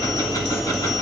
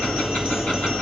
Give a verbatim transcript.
(no speech)